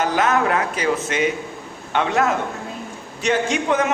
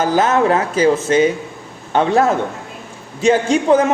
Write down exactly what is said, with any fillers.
palabra que os he hablado. De aquí podemos